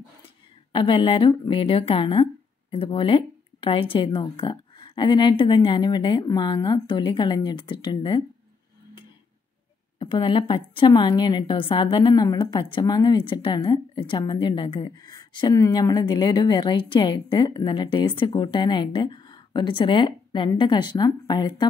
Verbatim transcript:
അപ്പോൾ എല്ലാവരും വീഡിയോ കാണുക, ഇതുപോലെ ട്രൈ ചെയ്ത് നോക്കുക. അതിനായിട്ട് ഇത് ഞാനിവിടെ മാങ്ങ തൊലി കളഞ്ഞെടുത്തിട്ടുണ്ട്. അപ്പോൾ നല്ല പച്ച മാങ്ങയാണ് കേട്ടോ. സാധാരണ നമ്മൾ പച്ചമാങ്ങ വെച്ചിട്ടാണ് ചമ്മന്തി ഉണ്ടാക്കുക. പക്ഷെ നമ്മളിതിലെ ഒരു വെറൈറ്റി ആയിട്ട് നല്ല ടേസ്റ്റ് കൂട്ടാനായിട്ട് ഒരു ചെറിയ രണ്ട് കഷ്ണം പഴുത്ത